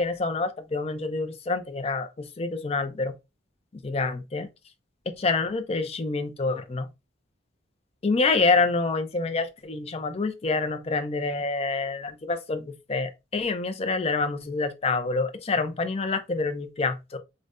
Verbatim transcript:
Che ne so, una volta abbiamo mangiato in un ristorante che era costruito su un albero gigante e c'erano tutte le scimmie intorno. I miei erano, insieme agli altri, diciamo, adulti, erano a prendere l'antipasto al buffet e io e mia sorella eravamo sedute al tavolo e c'era un panino al latte per ogni piatto.